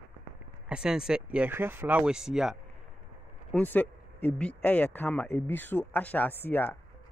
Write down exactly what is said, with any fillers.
I sense ye hwe flowers ya unse ebi eye kama ebi so ahya ase a